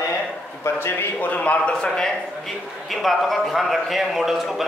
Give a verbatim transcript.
कि बच्चे भी और जो मार्गदर्शक हैं कि किन बातों का ध्यान रखें मॉडल्स को